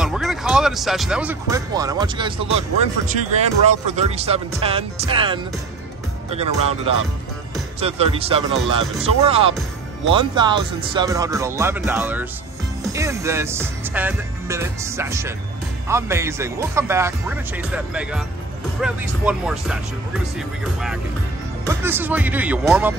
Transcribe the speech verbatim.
We're gonna call that a session. That was a quick one. I want you guys to look. We're in for two grand. We're out for thirty-seven ten ten. They're gonna round it up to thirty-seven eleven. So we're up one thousand seven hundred eleven dollars in this ten minute session. Amazing. We'll come back. We're gonna chase that mega for at least one more session. We're gonna see if we can whack it. But this is what you do. You warm up